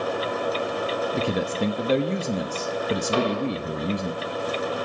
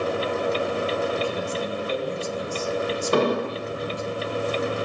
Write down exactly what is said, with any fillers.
The cadets think that they're using us, but it's really we who are using them.